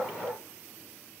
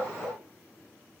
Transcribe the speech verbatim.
(no speech)